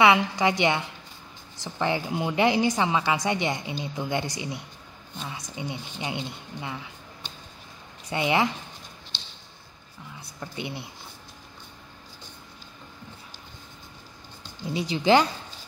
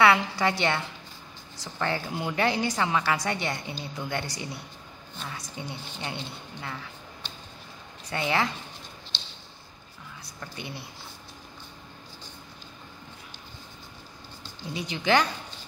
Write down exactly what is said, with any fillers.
saja supaya mudah. Ini samakan saja ini tuh garis ini. Nah ini yang ini. Nah saya nah, seperti ini. Ini juga